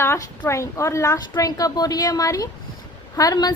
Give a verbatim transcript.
Last drawing, और last drawing कब हो रही है हमारी? हर मंथ